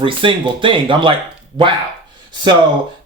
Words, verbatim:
every single thing. I'm like, wow. So